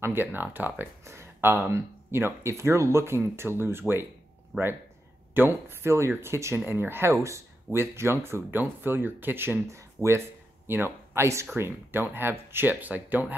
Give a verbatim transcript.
I'm getting off topic. Um, you know, if you're looking to lose weight, right, don't fill your kitchen and your house with junk food. Don't fill your kitchen with, you know, ice cream. Don't have chips. Like, don't have